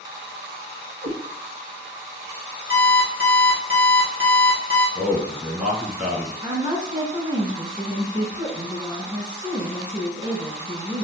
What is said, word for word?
Oh, they're knocking about it. Unless temperamental significa que o ar é assim, que é able to use.